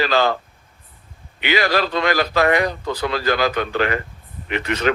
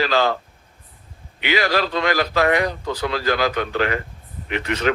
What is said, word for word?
ना, ये अगर तुम्हें लगता है तो समझ जाना तंत्र है। ये तीसरे